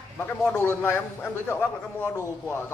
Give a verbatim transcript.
Và cái model lần này em em giới thiệu bác là cái model của